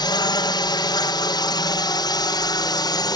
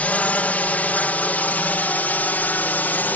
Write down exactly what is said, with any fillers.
(no speech)